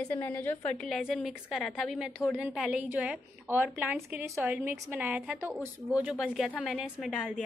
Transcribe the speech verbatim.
जैसे मैंने जो फर्टिलाइज़र मिक्स करा था, अभी मैं थोड़े दिन पहले ही जो है और प्लांट्स के लिए सॉइल मिक्स बनाया था, तो उस वो जो बच गया था मैंने इसमें डाल दिया।